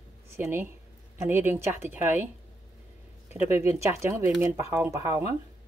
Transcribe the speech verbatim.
เสียนี้อันนี้เรียงจัดติดเฉยคือเราไปเวียนจัดจังเวียนเมียนปะหองปะหองอ่ะ